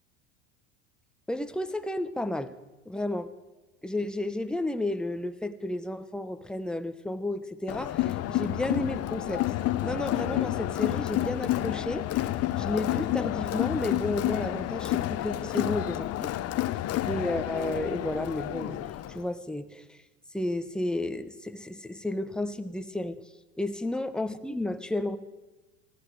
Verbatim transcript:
Bah, j'ai trouvé ça quand même pas mal, vraiment. J'ai j'ai- j'ai bien aimé le, le fait que les enfants reprennent le flambeau, et cetera. J'ai bien aimé le concept. Non, non, vraiment, dans cette série, j'ai bien accroché. Je l'ai vue tardivement, mais bon, au moins, l'avantage, c'est que toute la saison est déjà prise. Et, euh, et voilà, mais bon, tu vois, c'est c'est c'est c'est c'est- c'est le principe des séries. Et sinon, en film, tu aimes...